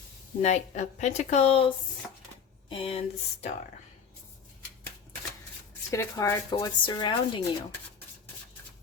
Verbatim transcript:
Knight of Pentacles, and the Star. Let's get a card for what's surrounding you.